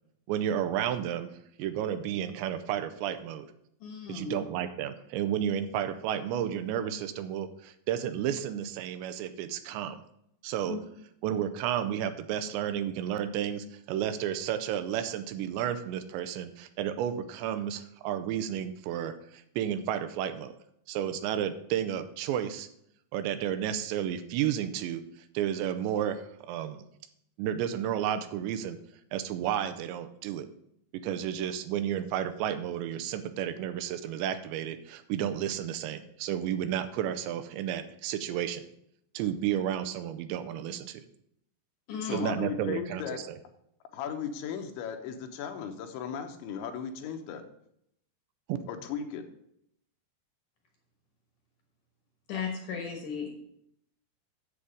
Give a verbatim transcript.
when you're around them, you're going to be in kind of fight or flight mode because mm. you don't like them. And when you're in fight or flight mode, your nervous system will doesn't listen the same as if it's calm. So mm. when we're calm, we have the best learning. We can learn things unless there's such a lesson to be learned from this person that it overcomes our reasoning for being in fight or flight mode. So it's not a thing of choice or that they're necessarily fusing to. There's a more, um, ne- there's a neurological reason as to why they don't do it. Because it's just when you're in fight or flight mode or your sympathetic nervous system is activated, we don't listen the same. So we would not put ourselves in that situation to be around someone we don't want to listen to. Mm. So it's not necessarily a conscious thing. How do we change that is the challenge. That's what I'm asking you. How do we change that or tweak it? That's crazy.